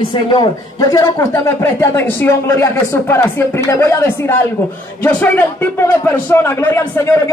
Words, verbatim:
Señor, yo quiero que usted me preste atención, gloria a Jesús para siempre, y le voy a decir algo. Yo soy del tipo de persona, gloria al Señor, yo